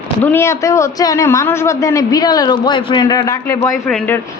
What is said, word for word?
দুনিয়াতে হচ্ছে এনে মানুষ বাদ দেনে বিড়ালেরও বয়ফ্রেন্ডরা ডাকলে বয়ফ্রেন্ডের